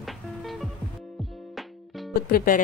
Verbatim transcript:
Put prepare